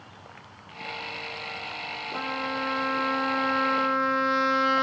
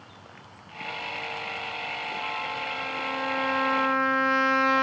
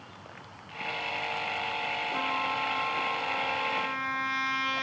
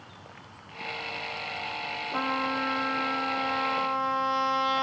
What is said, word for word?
(no speech)